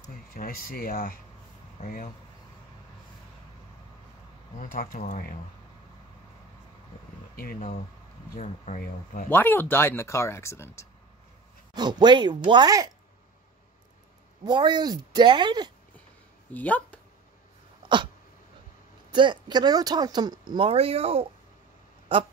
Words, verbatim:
Can I see, uh, Mario? I want to talk to Mario. Even though you're Mario, but... Wario died in a car accident. Wait, what? Wario's dead? Yup. Uh, can I go talk to Mario?